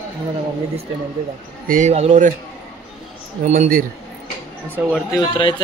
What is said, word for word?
Mummy दिसते मंदिर दाखव. हे वागलो रे मंदिर. असं वरती उतरायचं.